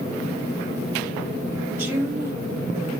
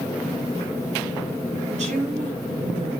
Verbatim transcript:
June